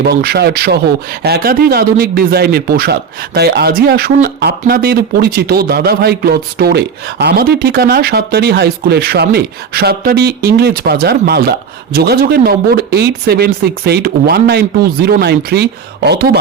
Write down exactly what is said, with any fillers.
এবং শার্ট সহ একাধিক আধুনিক ডিজাইনের পোশাক। তাই আজই আসুন আপনাদের পরিচিত দাদাভাই ক্লথ স্টোরে। আমাদের ঠিকানা সাতটারি হাই স্কুলের সামনে, সাতটারি ইংরেজ বাজার, মালদা। যোগাযোগের number eight seven six eight one nine two zero nine three অথবা